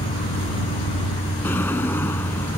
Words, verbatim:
(no speech)